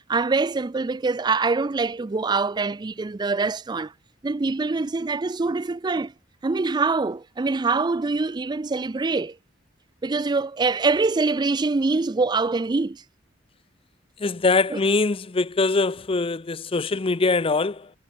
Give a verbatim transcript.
I'm very simple because I, I don't like to go out and eat in the restaurant. Then people will say that is so difficult. I mean, how? I mean, how do you even celebrate? Because you e- every celebration means go out and eat. Is that means because of uh, the social media and all?